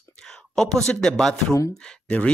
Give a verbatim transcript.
Opposite the bathroom, there